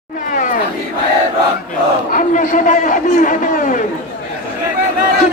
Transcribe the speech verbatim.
আমরা সবাই হাজির হব।